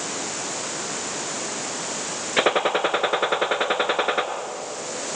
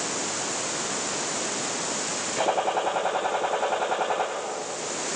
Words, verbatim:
(no speech)